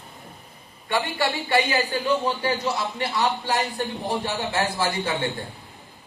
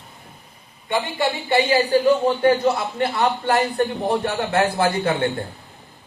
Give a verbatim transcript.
कभी कभी कई ऐसे लोग होते हैं जो अपने ऑफलाइन से भी बहुत ज्यादा बहसबाजी कर लेते हैं।